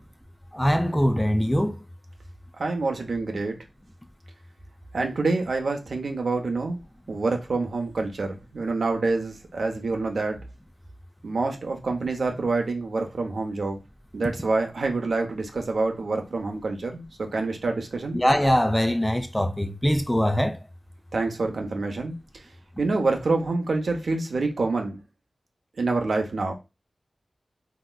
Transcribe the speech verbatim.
I am good, and you? I'm also doing great. And today I was thinking about, you know, work from home culture. You know, nowadays, as we all know that most of companies are providing work from home job. That's why I would like to discuss about work from home culture. So can we start discussion? Yeah, yeah, very nice topic. Please go ahead. Thanks for confirmation. You know, work from home culture feels very common in our life now.